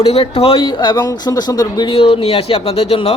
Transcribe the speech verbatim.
Motivate হই এবং সুন্দর সুন্দর ভিডিও নিয়ে আসি আপনাদের জন্য।